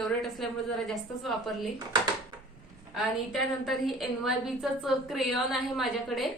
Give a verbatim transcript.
Favourite असल्यामुळे जरा जास्तच वापरली. आणि त्यानंतर ही एन वाय बी च क्रेयॉन आहे माझ्याकडे.